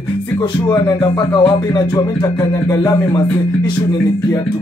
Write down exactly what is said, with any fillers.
Siko shua naenda mpaka wapi, najua mimi nitakanyaga lami mazee. Issue ni nikia tu